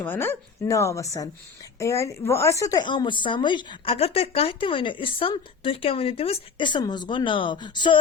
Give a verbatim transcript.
وَنان ناوَسَن یعنی وۄنۍ آسیو تۄہہِ آمُت سَمٕجھ اگر تۄہہِ کانٛہہ تہِ ؤنِو اِسم تُہۍ کیٛاہ ؤنِو تٔمِس اِسم حظ گوٚو ناو سُہ